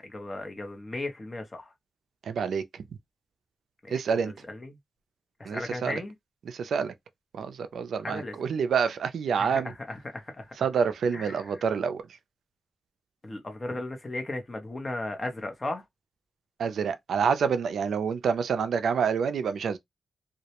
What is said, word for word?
إجابة إجابة مية في المية صح. عيب عليك. ماشي اسأل انت. تسألني انا أسألك لسه أنا سألك تاني. لسه سألك بهزر بهزر أنا معاك. اللي قول لي بقى في أي عام صدر فيلم الأفاتار الأول؟ الأفاتار ده الناس اللي هي كانت مدهونة أزرق صح؟ أزرق على حسب الن... يعني لو أنت مثلا عندك عمى ألوان يبقى مش أزرق.